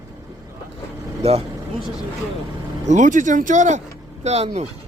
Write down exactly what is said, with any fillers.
Да. Лучше, чем вчора. Лучше, чем вчора? Та ну.